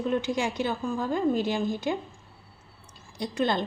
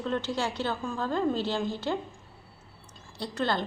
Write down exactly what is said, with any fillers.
এগুলো ঠিক একই রকমভাবে মিডিয়াম হিটে একটু লাল